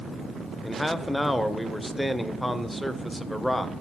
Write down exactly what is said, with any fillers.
In half an hour we were standing upon the surface of a rock.